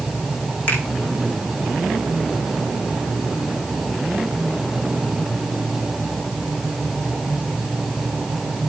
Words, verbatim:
(no speech)